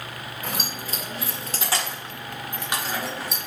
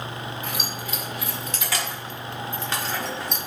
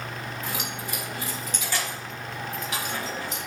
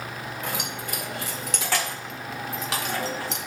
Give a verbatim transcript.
(no speech)